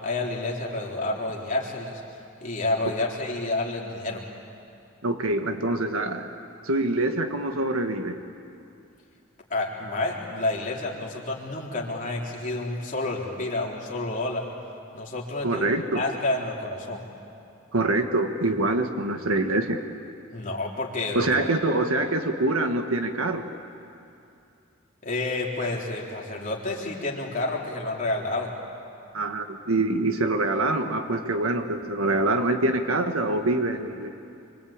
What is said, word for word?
Hay a la iglesia arrodillárselas y arrodillarse y darle dinero. Ok, entonces, ¿su iglesia cómo sobrevive? Ah, la iglesia, nosotros nunca nos han exigido un solo lempira, un solo dólar. Nosotros Correcto. Nazca en el corazón. Correcto, igual es con nuestra iglesia. No, porque... O sea que, su, o sea que su cura no tiene carro. Eh, pues el sacerdote sí tiene un carro que se lo han regalado. Ajá, y, y se lo regalaron. Ah, pues qué bueno que se lo regalaron. ¿Él tiene casa o vive